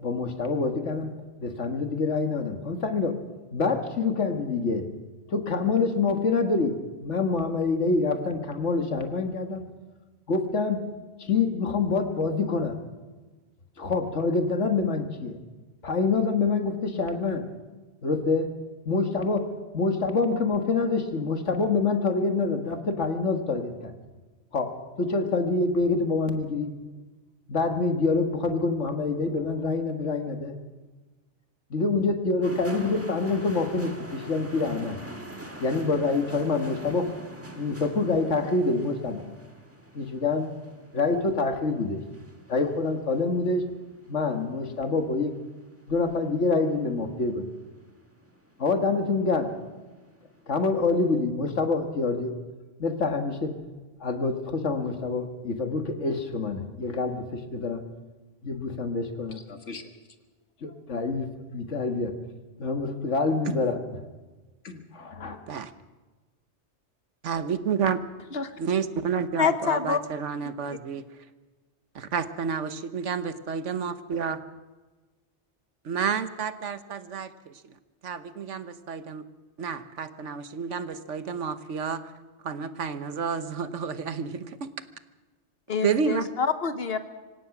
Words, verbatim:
با مجتبی بازی کردم، به سمیر دیگه رأی ندادم. خانم سمیرا بعد شروع کردی دیگه، تو کمالش مافیا نداری. من محمد ایده‌ای رفتم کمال شهروند کردم، گفتم چی میخوام باید بازی کنم، خب تارگت زدن به من چیه؟ پرینازم به من گفته شهروند، درسته؟ مجتبی مجتبی هم که مافیا نداشتی، مجتبی به من تارگت نداد، رفته پریناز تارگت کرد. خب تو چرا سایدی یک به یک با من میگیری؟ بعد می دیالوگ بخواد بکنی محمد ایده‌ای به من رأی نده رأی نده دیگه اونجا دیالوگ کردی دیگه فهمیدم تو مافیا نیستی، کشیدم زیر احمد. یعنی با رأی چهار من مجتبی میساپور رأی تأخیری داری مجتبی. میگم رأی تو تأخیری بودش، رأی خودم سالم بودش. من مجتبی با یک دو نفر دیگه رأی دادیم به مافیا بود. آقا دمتون گرم، کمال عالی بودی. مجتبی تیاردی مثل همیشه از بازی خوشم اومد. مجتبی ایفاپور که عشق منه، یه قلب بهش بذارم، یه بوسم بهش کنم. خفه شد. ضعیف بی‌تربیت. من قلب میذارم. تبریک میگم. مرسی کنم جان بابت ران بازی. خسته نباشید میگم به ساید مافیا. من صد درصد زرد کشیدم. تبریک میگم به ساید نه خسته نباشید میگم به ساید مافیا. خانم پریناز آزاد، آقای علی. ببین